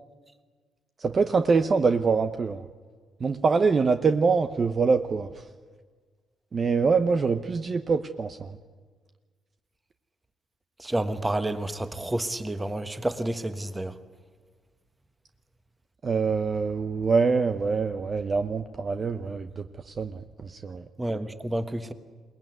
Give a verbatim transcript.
Ça peut être intéressant d'aller voir un peu, hein. Monde parallèle, il y en a tellement que voilà quoi. Mais ouais, moi j'aurais plus dit époque, je pense, hein. Si tu as un monde parallèle, moi je serais trop stylé, vraiment. Je suis persuadé que ça existe d'ailleurs. Euh, ouais, ouais, ouais, il y a un monde parallèle, ouais, avec d'autres personnes, ouais, c'est vrai. Ouais, moi, je suis convaincu que ça